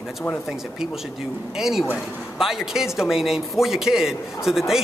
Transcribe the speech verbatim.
That's one of the things that people should do anyway. Buy your kid's domain name for your kid so that they